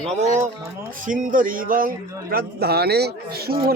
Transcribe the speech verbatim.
নমো সিন্ধুরীবং প্রধানে শুভ